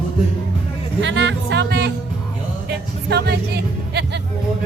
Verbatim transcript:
Ana, some, some